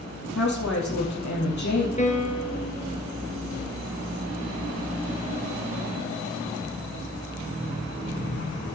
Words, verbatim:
Housewives looked at Emma Jane.